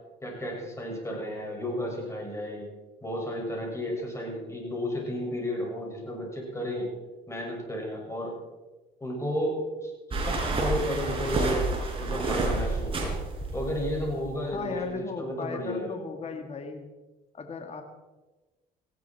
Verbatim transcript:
क्या-क्या एक्सरसाइज कर रहे हैं, योगा सिखाई जाए, बहुत सारी तरह की एक्सरसाइज की दो से तीन पीरियड हों जिसमें बच्चे करें, मेहनत करें और उनको सबसे बहुत ज़्यादा उनको ये मतलब फ़ायदा महसूस हो। तो अगर ये सब होगा हाँ यार एजुकेशन देखो, सिस्टम में तो फायदा बढ़िया तो रहेगा। होगा ही भाई। अगर